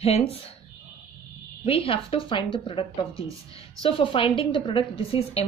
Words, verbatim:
Hence, we have to find the product of these. So for finding the product, this is M